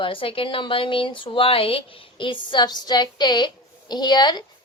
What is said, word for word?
Second number means y is subtracted. Here